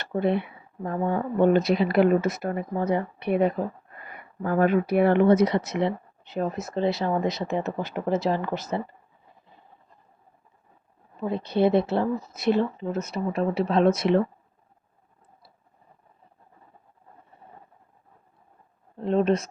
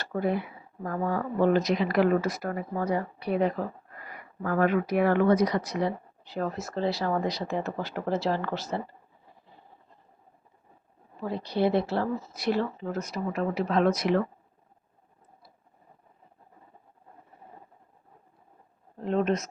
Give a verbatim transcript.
করে মামা বলল যে এখানকার লুডুসটা অনেক মজা, খেয়ে দেখো। মামা রুটি আর আলু ভাজি খাচ্ছিলেন, সে অফিস করে এসে আমাদের সাথে এত কষ্ট করে জয়েন করছেন। পরে খেয়ে দেখলাম ছিল লুডুসটা মোটামুটি ভালো ছিল। লুডুস